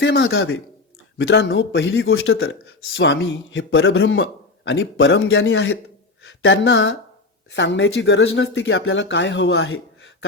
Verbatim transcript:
ते मागावे. मित्रांनो, पहिली गोष्ट तर स्वामी हे परब्रह्म आणि परमज्ञानी आहेत. त्यांना सांगण्याची गरज नसते की आपल्याला काय हवं आहे.